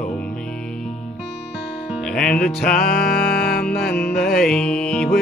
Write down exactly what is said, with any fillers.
me, and the time that they will